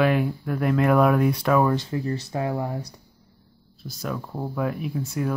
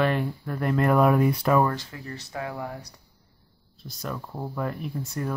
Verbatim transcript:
way that they made a lot of these Star Wars figures stylized, which is so cool. But you can see the